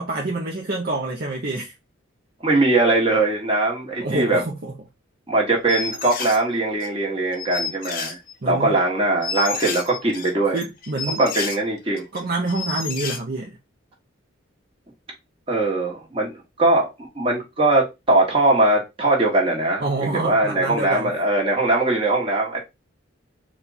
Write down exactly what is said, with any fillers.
ปลาที่มันไม่ใช่เครื่องกรองเลยใช่ไหมพี่ไม่มีอะไรเลยน้ำไอ้ที่แบบมันจะเป็นก๊อกน้ำเรียงเรียงเรียงเรียงกันใช่ไหมเราก็ล้างหน้าล้างเสร็จแล้วก็กินไปด้วยเหมือนเมื่อก่อนเป็นอย่างนั้นจริงๆก๊อกน้ำในห้องน้ำอย่างนี้เหรอครับพี่เออมันก็มันก็ต่อท่อมาท่อเดียวกันอ่ะนะเพียงแต่ว่าในห้องน้ำมันเออในห้องน้ำมันก็อยู่ในห้องน้ำ